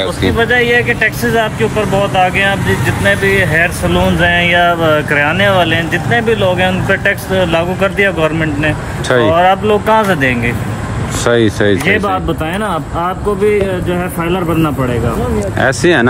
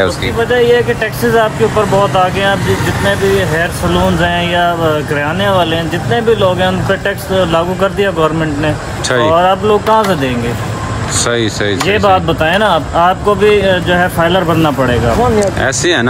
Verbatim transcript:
उसकी वजह यह है कि टैक्सेस आपके ऊपर बहुत आ गए हैं। जितने भी हेयर सलून हैं या किराने वाले हैं, जितने भी लोग हैं, उन पर टैक्स लागू कर दिया गवर्नमेंट ने, और अब लोग कहाँ से देंगे? सही सही ये बात बताएं ना, आप, आपको भी जो है फाइलर बनना पड़ेगा। ऐसे है ना।